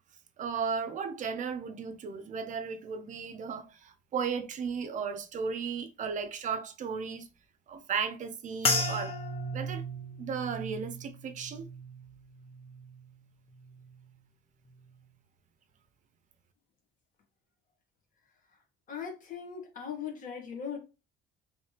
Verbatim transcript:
Or what genre would you choose? Whether it would be the poetry or story or like short stories or fantasy or whether the realistic fiction? I think I would write, you know,